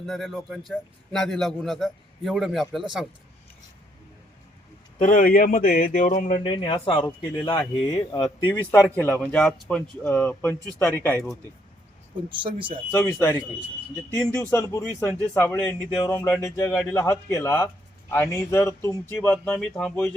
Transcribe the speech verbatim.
करणाऱ्या लोकांच्या नादी लागू नका, एवढं मी आपल्याला सांगतो. तर यामध्ये देवराम लांडे यांनी असा आरोप केलेला आहे, तेवीस तारखेला म्हणजे आज पंच पंचवीस तारीख आहे बहुतेक, सव्वीस सव्वीस तारीख म्हणजे तीन दिवसांपूर्वी संजय साबळे यांनी देवराम लांडेंच्या गाडीला हात केला आणि जर तुमची बदनामी थांबवायची